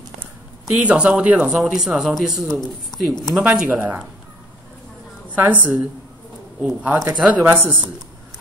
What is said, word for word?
第一种生物、第二种生物、第四种生物、第四、第五，你们班几个人啊？三十五。好，假设给班四十。